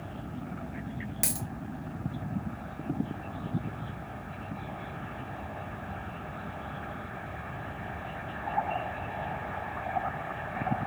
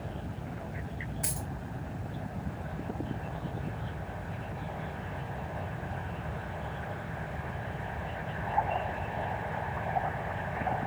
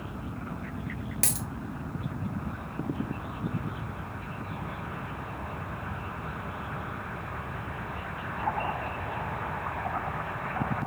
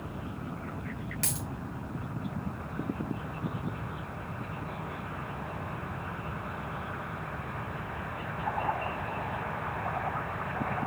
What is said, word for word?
(no speech)